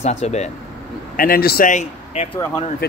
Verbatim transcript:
It's not so bad. And then just say, after one hundred fifty